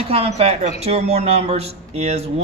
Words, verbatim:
common factor of two or more numbers is one.